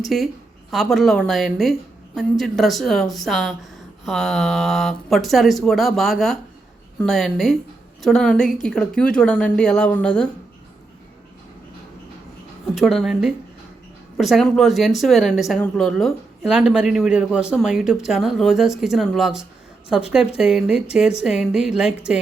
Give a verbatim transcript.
మంచి ఆఫర్లో ఉన్నాయండి. మంచి డ్రెస్ పట్టు శారీస్ కూడా బాగా ఉన్నాయండి. చూడండి ఇక్కడ క్యూ చూడండి ఎలా ఉన్నదో చూడండి. ఇప్పుడు సెకండ్ ఫ్లోర్ జెంట్స్ వేర్ అండి. సెకండ్ ఫ్లోర్లో ఇలాంటి మరిన్ని వీడియోల కోసం మా YouTube channel Roja's kitchen and vlogs subscribe చేయండి, షేర్ చేయండి, లైక్ చేయండి.